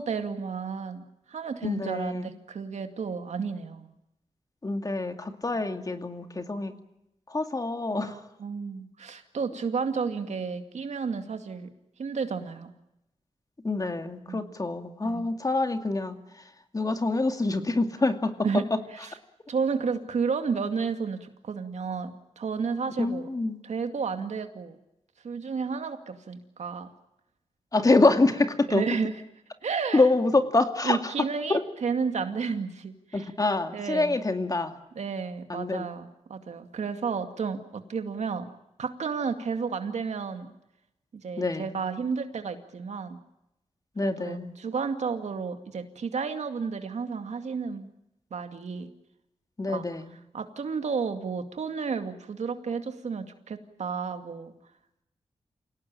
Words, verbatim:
대로만 하면 되는 줄 근데, 알았는데 그게 또 아니네요. 근데 각자의 이게 너무 개성이 커서, 음. 또 주관적인 게 끼면은 사실 힘들잖아요. 네, 음. 그렇죠. 네. 아, 차라리 그냥 누가 정해줬으면 좋겠어요. 저는 그래서 그런 면에서는 좋거든요. 저는 사실 뭐 음. 되고 안 되고 둘 중에 하나밖에 없으니까. 아, 되고 안 되고 너무, 예. 너무 무섭다. 이 기능이 되는지 안 되는지. 아, 실행이 네. 된다. 네, 안 된다. 맞아요. 맞아요. 그래서 좀 어떻게 보면 가끔은 계속 안 되면 이제 네, 제가 힘들 때가 있지만 그래도 네네, 주관적으로 이제 디자이너분들이 항상 하시는 말이 막, 네네. 아, 좀 더 뭐 톤을 뭐 부드럽게 해줬으면 좋겠다. 뭐